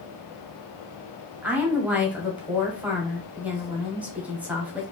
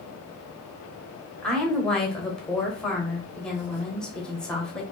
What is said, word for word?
I am the wife of a poor farmer, began the woman, speaking softly.